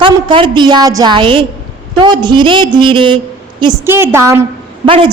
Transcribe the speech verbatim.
कम कर दिया जाए तो धीरे धीरे इसके दाम बढ़